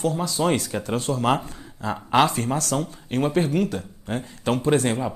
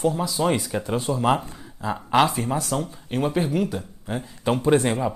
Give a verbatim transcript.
formações, que é transformar a afirmação em uma pergunta, né? Então, por exemplo, ah,